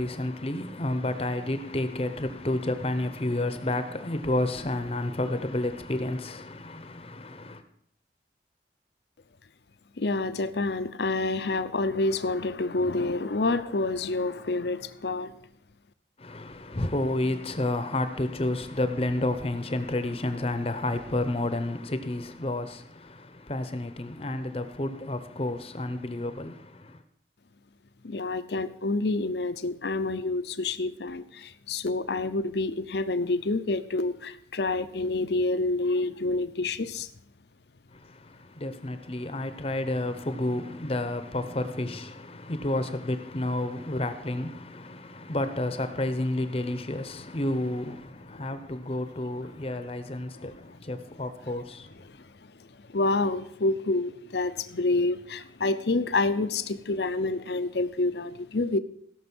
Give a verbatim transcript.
recently, uh, but I did take a trip to Japan a few years back. It was an unforgettable experience. Yeah, Japan. I have always wanted to go there. What was your favorite spot? Oh, it's uh, hard to choose. The blend of ancient traditions and hyper modern cities was fascinating, and the food, of course, unbelievable. Yeah, I can only imagine. I'm a huge sushi fan, so I would be in heaven. Did you get to try any really unique dishes? Definitely, I tried uh, fugu, the puffer fish. It was a bit nerve rattling, but uh, surprisingly delicious. You have to go to a licensed chef, of course. Wow, fugu, that's brave. I think I would stick to ramen and tempura. Did you?